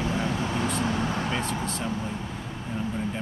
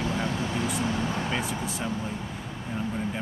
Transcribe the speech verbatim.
we'll have to do some basic assembly, and I'm going to demonstrate